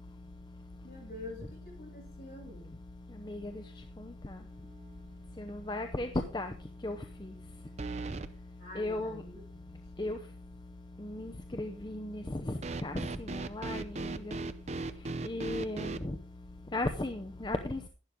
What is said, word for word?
Meu Deus, o que, que aconteceu? Amiga, deixa eu te contar. Você não vai acreditar o que, que eu fiz. Ah, eu, eu me inscrevi nesses cassinos lá, amiga. E assim, a princípio